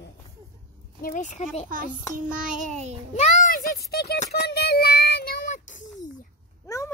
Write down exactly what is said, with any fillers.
Eu vou esconder. Aproximar ele. Não, a gente tem que esconder lá, não aqui. Não,